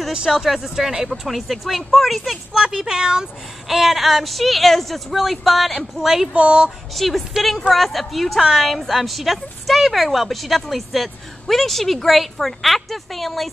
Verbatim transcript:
This shelter has a stray on April twenty-sixth, weighing forty-six fluffy pounds, and um, she is just really fun and playful. She was sitting for us a few times. Um, she doesn't stay very well, but she definitely sits. We think she'd be great for an active family.